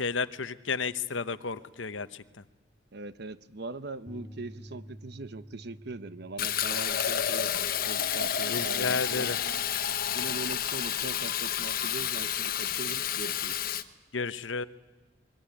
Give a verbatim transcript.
Şeyler çocukken ekstra da korkutuyor gerçekten. Evet evet. Bu arada bu keyifli sohbetin için çok teşekkür ederim. Ya bana bayağı bir şey hatırlattın. Rica ederim. Yine böyle bir sohbet muhabbet ederiz. Görüşürüz. Görüşürüz.